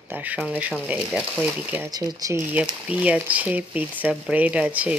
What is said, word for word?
তার সঙ্গে সঙ্গে এই দেখো এদিকে আছে হচ্ছে ইয়াপ্পি আছে, পিৎজা ব্রেড আছে,